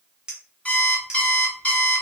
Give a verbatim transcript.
(no speech)